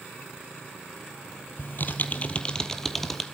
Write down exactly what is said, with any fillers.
(no speech)